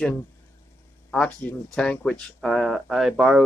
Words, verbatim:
oxygen oxygen tank, which uh, I borrowed